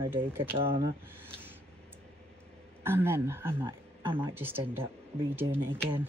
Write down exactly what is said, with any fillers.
do katana, and then I might I might just end up redoing it again.